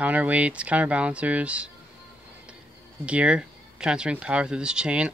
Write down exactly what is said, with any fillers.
counterweights, counterbalancers, gear, transferring power through this chain.